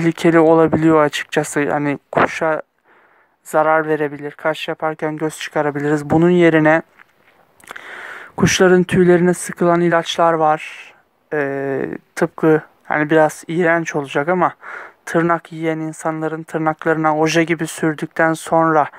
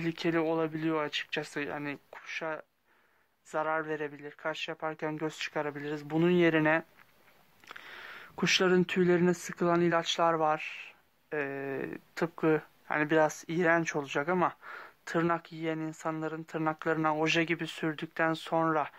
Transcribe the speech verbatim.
tehlikeli olabiliyor açıkçası. Yani kuşa zarar verebilir. Kaş yaparken göz çıkarabiliriz. Bunun yerine kuşların tüylerine sıkılan ilaçlar var. Ee, tıpkı hani biraz iğrenç olacak ama tırnak yiyen insanların tırnaklarına oje gibi sürdükten sonra